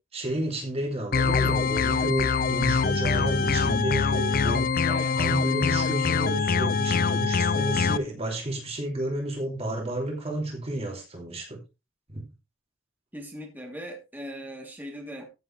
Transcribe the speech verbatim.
şeyin içindeydi ama. Dönüşeceğinin içindeydi. Başka hiçbir şey görmemiz, o barbarlık falan çok iyi yansıtılmıştı. Kesinlikle ve e, şeyde de